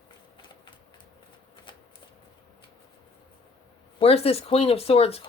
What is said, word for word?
Where's this Queen of Swords